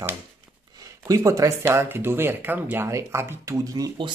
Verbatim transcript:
Qui potreste anche dover cambiare abitudini o